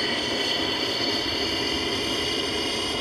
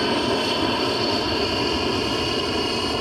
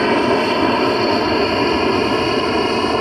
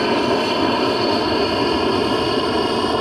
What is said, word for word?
(no speech)